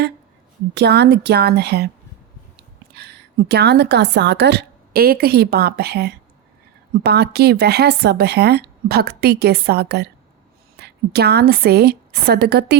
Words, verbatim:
ज्ञान ज्ञान है। ज्ञान का सागर एक ही बाप है, बाकी वह सब है भक्ति के सागर। ज्ञान से सदगति